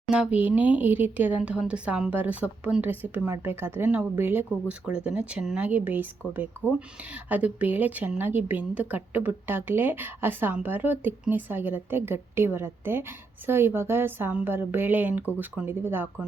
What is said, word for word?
ನಾವು ಏನೇ ಈ ರೀತಿಯಾದಂತಹ ಒಂದು ಸಾಂಬಾರು ಸೊಪ್ಪಿನ ರೆಸಿಪಿ ಮಾಡಬೇಕಾದ್ರೆ ನಾವು ಬೇಳೆ ಕೂಗಿಸ್ಕೊಳ್ಳೋದನ್ನು ಚೆನ್ನಾಗಿ ಬೇಯಿಸ್ಕೋಬೇಕು. ಅದು ಬೇಳೆ ಚೆನ್ನಾಗಿ ಬೆಂದು ಕಟ್ಟು ಬಿಟ್ಟಾಗಲೇ ಆ ಸಾಂಬಾರು ತಿಕ್ನೆಸ್ ಆಗಿರುತ್ತೆ, ಗಟ್ಟಿ ಬರುತ್ತೆ. ಸೊ ಇವಾಗ ಸಾಂಬಾರು ಬೇಳೆ ಏನು ಕೂಗಿಸ್ಕೊಂಡಿದ್ದೀವಿ ಅದು ಹಾಕ್ಕೊಂಡು